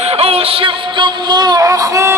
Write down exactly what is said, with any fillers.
أو شفت الله أخوك